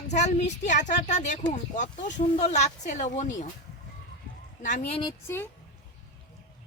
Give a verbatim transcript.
ঝাল মিষ্টি আচারটা দেখুন কত সুন্দর লাগছে, লোভনীয়। নামিয়ে নিচ্ছি।